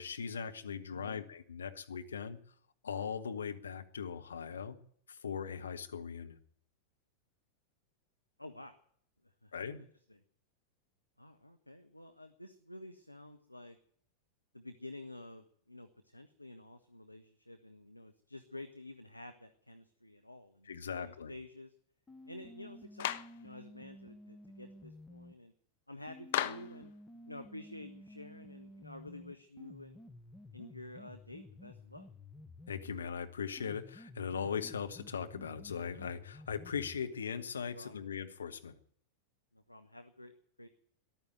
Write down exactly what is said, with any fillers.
She's actually driving next weekend all the way back to Ohio for a high school reunion. Oh, wow. Right? Interesting. Oh, okay. Well, uh, this really sounds like the beginning of, you know, potentially an awesome relationship. And, you know, it's just great to even have that chemistry at all in these early Exactly. stages. And, it, you know, it's exciting, you know, as a man to, to, to get to this point. And I'm happy for you. And, you know, I appreciate you sharing. And, you know, I really wish you and, and your uh, date best of luck. Thank you, man. I appreciate it. And it always helps to talk about it. So I, I, I appreciate the No insights and the problem. reinforcement. No problem. Have a great, great